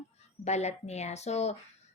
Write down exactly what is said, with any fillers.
balat niya. So,